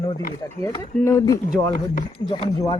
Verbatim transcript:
নদী, এটা ঠিক আছে, নদী জল যখন জোয়ার